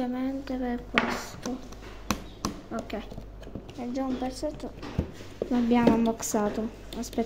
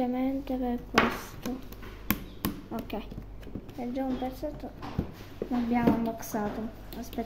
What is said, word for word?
ovviamente per questo. Ok, è già un pezzetto l'abbiamo unboxato. Aspetta.